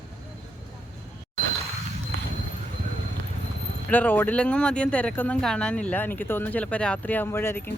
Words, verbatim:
ഇവിടെ റോഡിലെങ്ങും അധികം തിരക്കൊന്നും കാണാനില്ല. എനിക്ക് തോന്നുന്നു ചിലപ്പോൾ രാത്രി ആകുമ്പോഴായിരിക്കും